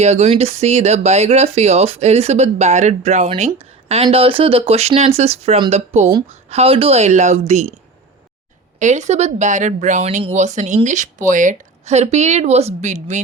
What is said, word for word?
We are going to see the biography of Elizabeth Barrett Browning and also the question answers from the poem How Do I Love Thee? Elizabeth Barrett Browning was an English poet. Her period was between